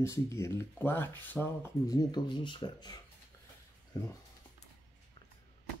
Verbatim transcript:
Esse aqui, ele quarto, sala, cozinha, todos os cantos. Entendeu?